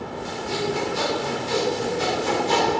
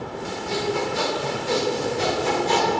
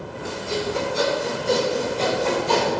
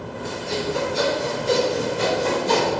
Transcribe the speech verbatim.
(no speech)